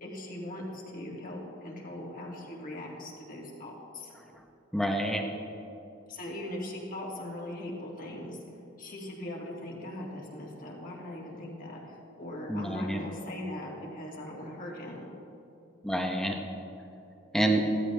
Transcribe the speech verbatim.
if she wants to help control how she reacts to those thoughts. So even if she thought some really hateful things, she should be able to think, God, that's messed up. Why did I even think that? Or I'm not Right. going to say that because I don't want to hurt him. Right. And